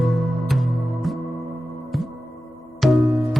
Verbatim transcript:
(no speech)